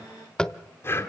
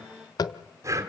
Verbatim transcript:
(no speech)